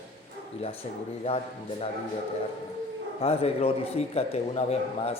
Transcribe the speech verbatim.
y la seguridad de la vida eterna. Padre, glorifícate una vez más